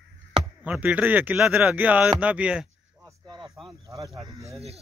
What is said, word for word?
हुण पीटर जी किला तेरा अगे आंदा पिया है।